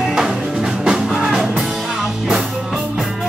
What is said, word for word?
(no speech)